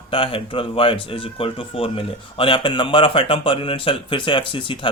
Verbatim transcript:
octahedral voids is equal to four मिले। और यहाँ पे number of atom per unit cell फिर से एफ सी सी था